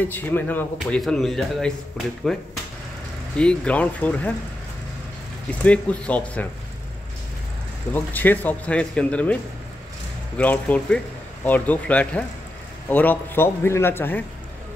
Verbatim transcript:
छः महीने में आपको पोजीशन मिल जाएगा इस प्रोजेक्ट में। ये ग्राउंड फ्लोर है, इसमें कुछ शॉप्स हैं, लगभग छः शॉप्स हैं इसके अंदर में ग्राउंड फ्लोर पे और दो फ्लैट है। अगर आप शॉप भी लेना चाहें